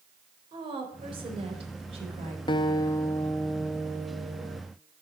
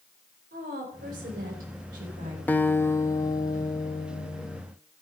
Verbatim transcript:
Oh, person that, Chica.